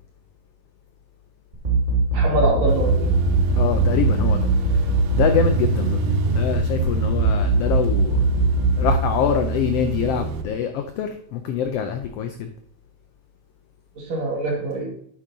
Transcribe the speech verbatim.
محمد عبد الله. اه تقريبا هو ده ده جامد جدا ده ده شايفه ان هو ده لو راح اعاره لاي نادي يلعب دقايق اكتر ممكن يرجع الاهلي كويس جدا. بص انا هقول لك رايي،